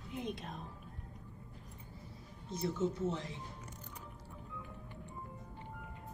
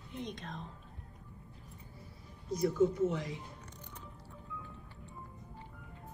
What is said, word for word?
There you go. He's a good boy.